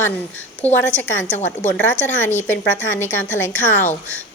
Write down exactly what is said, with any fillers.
ผู้ว่าราชการจังหวัดอุบลราชธานีเป็นประธานในการแถลงข่าว